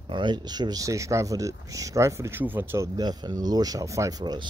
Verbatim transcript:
All right, the scripture says, strive for the strive for the truth until death, and the Lord shall fight for us.